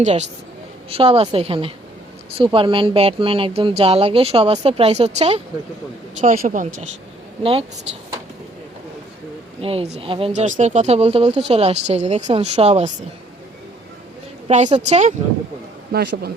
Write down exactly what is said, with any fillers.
সব আছে এখানে, সুপারম্যান, ব্যাটম্যান, একদম যা লাগে সব আছে। প্রাইস হচ্ছে ছয়শো পঞ্চাশ। নেক্সট এই যে অ্যাভেঞ্জার্সের কথা বলতে বলতে চলে আসছে, এই যে দেখছেন সব আছে। প্রাইস হচ্ছে নয়শো পঞ্চাশ।